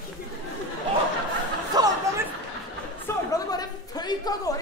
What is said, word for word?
Sagene, sagene bare føyt av gårde.